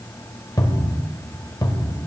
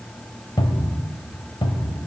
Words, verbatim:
(no speech)